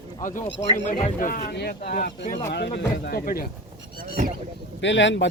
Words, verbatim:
આ જો પાણીમાં નાખી દો પેલા પેલા તો પડ્યા પેલા